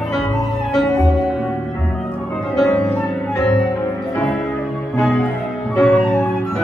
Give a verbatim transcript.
(no speech)